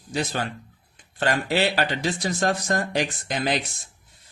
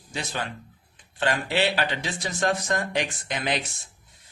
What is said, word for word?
this one, from A at a distance of x mx.